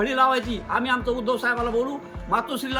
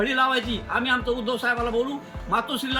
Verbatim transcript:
कडी लावायची. आम्ही आमचं उद्धव साहेबाला बोलू, मातोश्रीला